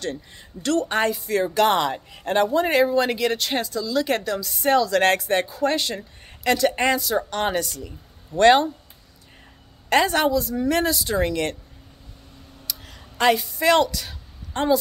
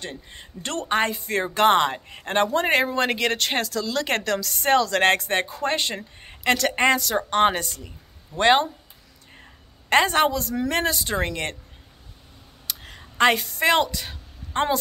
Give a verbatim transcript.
Do I fear God? And I wanted everyone to get a chance to look at themselves and ask that question and to answer honestly. Well, as I was ministering it, I felt almost